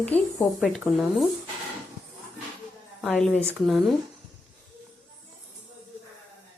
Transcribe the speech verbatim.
పోపు పెట్టుకున్నాము. ఆయిల్ వేసుకున్నాను.